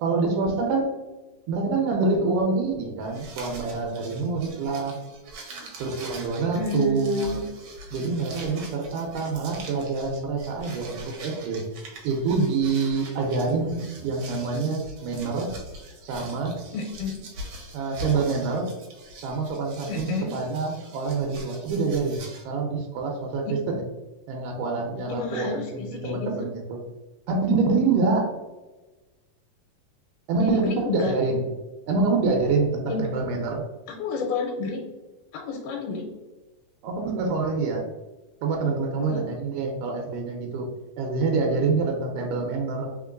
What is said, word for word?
Kalau di swasta kan mereka ngandelin uang ini kan, uang bayaran dari mutlak, terus uang donatur. Jadi mereka ini tertata, malah pelajaran mereka aja untuk S D itu diajarin yang namanya manner sama uh, table manner sama sopan santun kepada orang dari luar. Itu diajarin kalau di sekolah swasta Kristen ya, yang ngaku anak yang teman-teman itu. Tapi di negeri enggak. Emang di negeri kamu diajarin? Emang kamu diajarin tentang table manner? Aku nggak sekolah negeri. Aku sekolah negeri. Oh, kamu suka soal ini ya? Coba teman-teman kamu nanyain deh kalau S D-nya gitu. S D-nya diajarin kan tentang table manner.